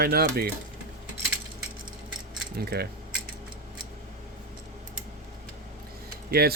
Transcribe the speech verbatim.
Might not be. Okay. Yeah, it's